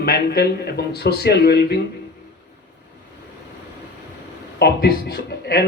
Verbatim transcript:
mental এবং social well-being of this